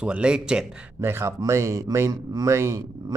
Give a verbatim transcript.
ส่วนเลขเจ็ดนะครับไม่ไม่ไม่